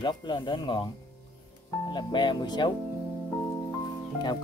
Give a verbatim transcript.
lóc lên đến ngọn là ba mươi sáu.